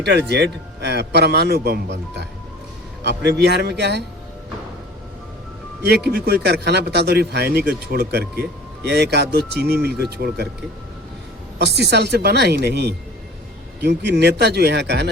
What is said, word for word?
इंटरजेट परमाणु बम बनता है। अपने बिहार में क्या है, एक भी कोई कारखाना बता दो रिफाइनरी को छोड़ करके, या एक आध दो चीनी मिल को छोड़ करके, अस्सी साल से बना ही नहीं। क्योंकि नेता जो यहाँ का है ना